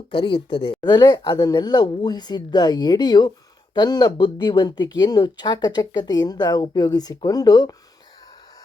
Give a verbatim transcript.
ಕರೆಯುತ್ತದೆ. ಮೊದಲೇ ಅದನ್ನೆಲ್ಲ ಊಹಿಸಿದ್ದ ಎಡಿಯು ತನ್ನ ಬುದ್ಧಿವಂತಿಕೆಯನ್ನು ಚಾಕಚಕ್ಯತೆಯಿಂದ ಉಪಯೋಗಿಸಿಕೊಂಡು